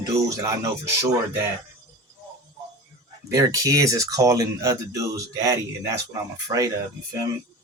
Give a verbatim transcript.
dudes that I know for sure that their kids is calling other dudes daddy, and that's what I'm afraid of. You feel me?